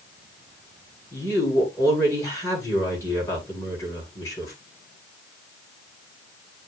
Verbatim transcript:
You already have your idea about the murderer, Mishouf.